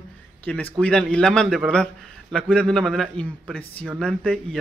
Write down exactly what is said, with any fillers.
quienes cuidan y la aman de verdad. La cuidan de una manera impresionante y